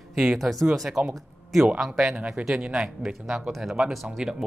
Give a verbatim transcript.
Thì thời xưa sẽ có một cái kiểu anten ở ngay phía trên như này để chúng ta có thể là bắt được sóng di động